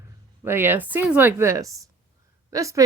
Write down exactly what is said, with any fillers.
But yeah, scenes like this. This